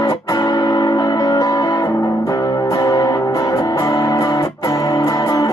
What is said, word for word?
(no speech)